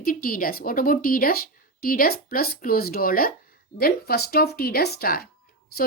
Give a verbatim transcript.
with T dash. What about T dash? T dash plus closed order. Then first of T dash star. So